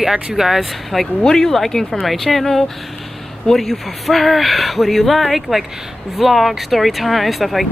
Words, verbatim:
ask you guys, like, what are you liking from my channel? What do you prefer? What do you like? Like vlog, story time, stuff like that.